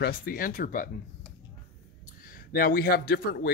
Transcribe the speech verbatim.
press the enter button. Now we have different ways